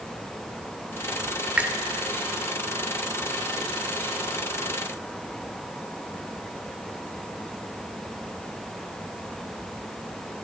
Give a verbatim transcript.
(no speech)